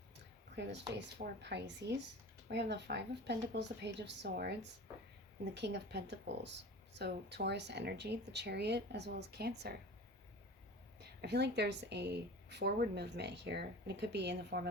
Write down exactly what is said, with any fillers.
Clear the space for Pisces. We have the Five of Pentacles, the Page of Swords, and the King of Pentacles. So Taurus energy, the Chariot, as well as Cancer. I feel like there's a forward movement here, and it could be in the form of